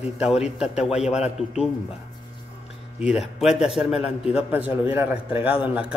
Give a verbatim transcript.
ahorita te voy a llevar a tu tumba. Y después de hacerme el antidoping se lo hubiera restregado en la cara.